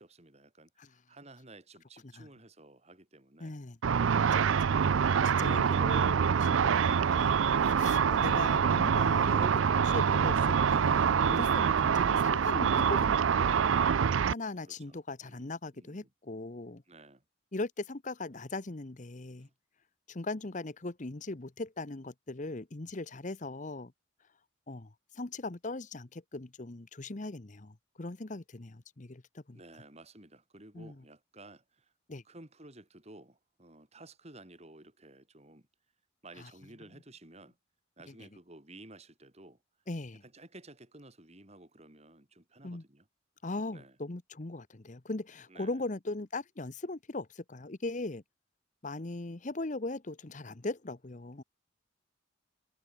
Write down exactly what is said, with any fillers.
없습니다. 약간 아 하나하나에 좀 그렇구나. 집중을 해서 하기 때문에 네. 진짜 얘기하는 것은 내가 어 여러 개 동시에 보냈을 때 머릿속이 굉장히 산만했거든요. 하나하나 그렇죠. 진도가 잘 안 나가기도 했고 네. 이럴 때 성과가 낮아지는데 중간중간에 그걸 또 인지를 못했다는 것들을 인지를 잘해서 어 성취감을 떨어지지 않게끔 좀 조심해야겠네요. 그런 생각이 드네요, 지금 얘기를 듣다 보니까. 네 맞습니다. 그리고 음. 약간 네. 큰 프로젝트도 어 타스크 단위로 이렇게 좀 많이 아. 정리를 해 두시면 나중에 네네네. 그거 위임하실 때도 예. 약간 짧게 짧게 끊어서 위임하고 그러면 좀 음. 편하거든요. 아우 네. 너무 좋은 것 같은데요. 근데 고런 네. 거는 또는 다른 연습은 필요 없을까요? 이게 많이 해 보려고 해도 좀 잘 안 되더라고요.